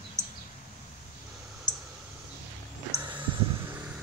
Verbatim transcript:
(no speech)